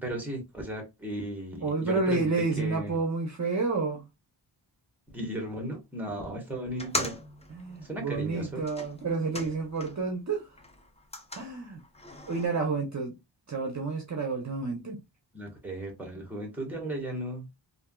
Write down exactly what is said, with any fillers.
Pero sí, o sea, y Uy, yo le pero le, le pregunté dice un que, apodo muy feo. Guillermo, no, no, está bonito. Suena cariñoso. Bonito, pero se le dice por tonto. Uy, no, la juventud se ha vuelto muy descarada últimamente. La, eh, para la juventud de ahora ya no.